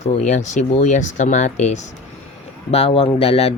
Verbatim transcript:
ko yung sibuyas, kamatis, bawang, dalad,